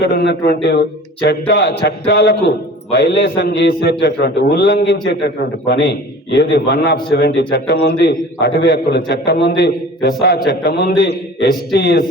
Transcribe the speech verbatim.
ఇక్కడ ఉన్నటువంటి చట్ట చట్టాలకు వైలేషన్ చేసేటటువంటి ఉల్లంఘించేటటువంటి పని ఏది వన్ ఆఫ్ సెవెంటీ చట్టం ఉంది, అటవీ హక్కుల చట్టం ఉంది, పెసా చట్టం ఉంది, ఎస్టీ